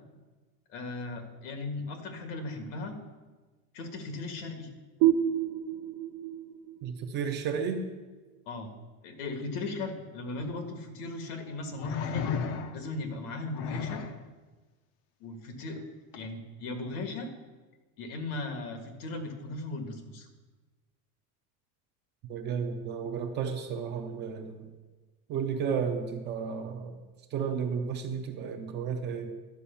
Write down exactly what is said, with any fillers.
آه يعني من اكتر حاجه انا بحبها، شفت الفطير الشرقي؟ الفطير الشرقي. اه، الفطير الشرقي لما باجي بطلب فطير شرقي مثلا واحد حلو، لازم يبقى معاه البغاشة والفطير، يعني يا بغاشة يا اما فطيرة بالكنافة والبسبوسة. ده جامد، ده ما جربتهاش الصراحة يعني. قول لي كده، بتبقى الفطيرة اللي بالبشر دي بتبقى مكوناتها إيه؟